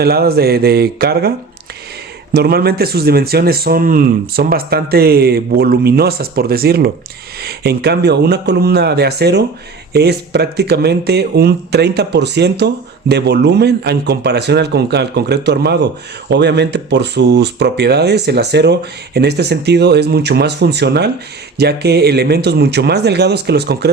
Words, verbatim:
toneladas de, de carga. Normalmente sus dimensiones son, son bastante voluminosas, por decirlo. En cambio, una columna de acero es prácticamente un treinta por ciento de volumen en comparación al, con, al concreto armado. Obviamente, por sus propiedades, el acero en este sentido es mucho más funcional, ya que elementos mucho más delgados que los concretos